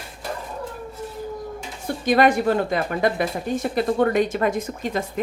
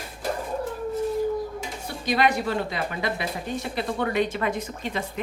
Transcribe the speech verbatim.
सुक्की भाजी बनवतोय आपण डब्यासाठी. शक्यतो कुरडईची भाजी सुक्कीच असते.